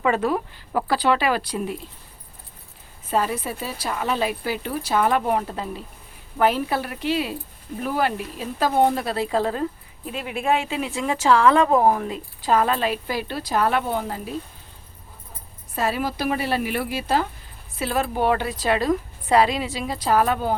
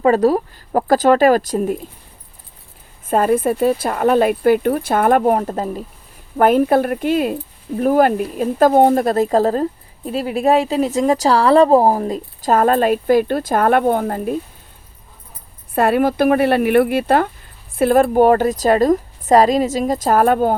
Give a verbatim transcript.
పడదు, ఒక్క చోటే వచ్చింది. శారీస్ అయితే చాలా లైట్ వెయిట్, చాలా బాగుంటుందండి. వైన్ కలర్కి బ్లూ అండి, ఎంత బాగుందో కదా ఈ కలరు. ఇది విడిగా అయితే నిజంగా చాలా బాగుంది, చాలా లైట్ వెయిట్, చాలా బాగుందండి. శారీ మొత్తం కూడా ఇలా నిలువు గీత సిల్వర్ బోర్డర్ ఇచ్చాడు. శారీ నిజంగా చాలా బాగుంది.